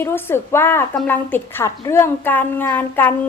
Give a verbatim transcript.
รู้สึกว่ากำลังติดขัดเรื่องการงานการ